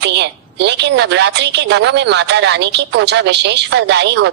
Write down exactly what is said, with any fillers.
सकती है, लेकिन नवरात्रि के दिनों में माता रानी की पूजा विशेष फलदायी होती है।